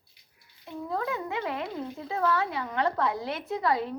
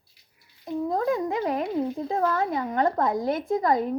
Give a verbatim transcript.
എന്നോട് എന്താ വേഗം നീച്ചിട്ട് വാ, ഞങ്ങൾ പല്ലേച്ച് കഴിഞ്ഞു.